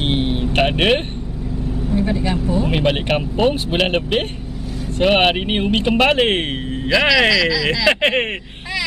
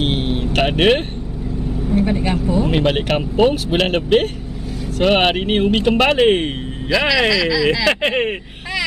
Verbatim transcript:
Hmm, tak ada. Umi balik kampung. Umi balik kampung sebulan lebih. So hari ni Umi kembali. Yeay.